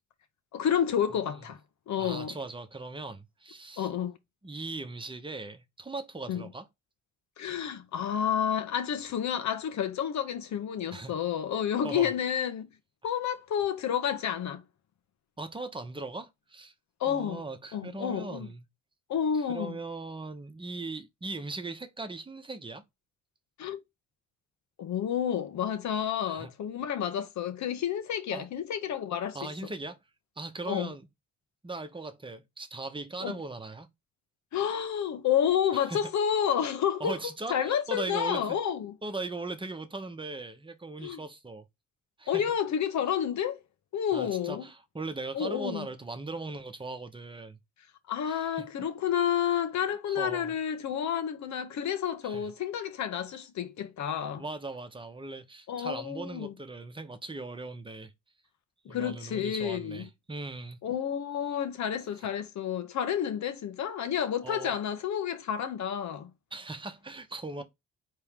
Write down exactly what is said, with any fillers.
어 그럼 좋을 것 음. 같아. 아 어. 좋아, 좋아. 그러면 어어. 이 음식에 토마토가 음. 들어가? 아 아주 중요 아주 결정적인 질문이었어. 어 어. 여기에는 토마토 들어가지 않아. 아 토마토 안 들어가? 어. 아 어어. 그러면 어. 그러면 이 이 음식의 색깔이 흰색이야? 오 맞아. 정말 맞았어. 그 흰색이야. 어? 흰색이라고 말할 수 아 있어. 흰색이야? 아 어. 그러면 나 알 것 같아. 혹시 답이 어. 까르보나라야? 오 맞췄어. 어 진짜? 잘 어 나 이거 원래 맞춘다. 되 어. 어 나 이거 원래 되게 못하는데 약간 운이 좋았어. 아니야. 되게 잘하는데? 아 진짜? 어. 원래 내가 어어. 까르보나라를 또 만들어 먹는 거 좋아하거든. 아 그렇구나. 어. 까르보나라를 좋아하는구나. 그래서 저 생각이 잘 났을 수도 있겠다. 맞아, 맞아. 원래 잘 안 보는 어. 것들은 생 맞추기 어려운데 이거는 운이 그렇지. 좋았네. 음. 어 잘했어, 잘했어. 잘했는데 진짜? 아니야 못하지 어. 않아. 스무고개 잘한다. 고마